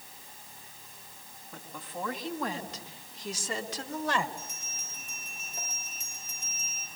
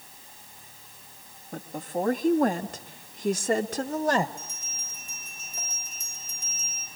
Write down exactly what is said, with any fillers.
But before he went, he said to the lad,